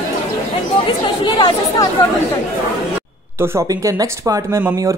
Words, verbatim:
And वो भी specially Rajasthan का विंटर। तो शॉपिंग के नेक्स्ट पार्ट में मम्मी और